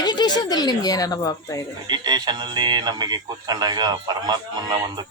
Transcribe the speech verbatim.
Meditation ದಲ್ಲಿ ನಿಮ್ಗೆ ಏನನ್ನ ಆಗ್ತಾ ಇದೆ? ಮೆಡಿಟೇಷನ್ ಅಲ್ಲಿ ನಮಗೆ ಕೂತ್ಕೊಂಡಾಗ ಪರಮಾತ್ಮನ ಒಂದು